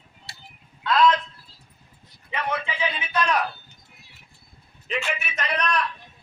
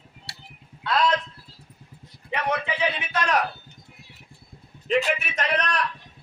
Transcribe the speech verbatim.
आज या मोर्चाच्या निमित्तानं एकत्रित झालेला